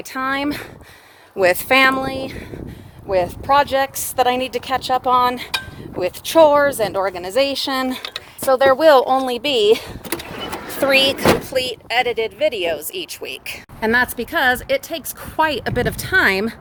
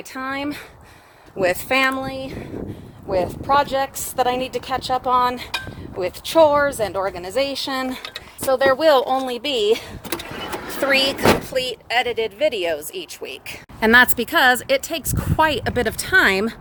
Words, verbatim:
time with family, with projects that I need to catch up on, with chores and organization. So there will only be three complete edited videos each week. And that's because it takes quite a bit of time